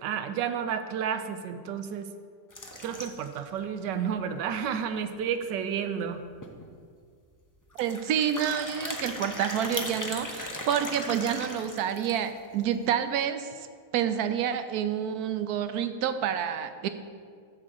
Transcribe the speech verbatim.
Ah, ya no da clases, entonces creo que el portafolio ya no, ¿verdad? Me estoy excediendo. Sí, no, yo digo que el portafolio ya no, porque pues ya no lo usaría. Yo tal vez pensaría en un gorrito para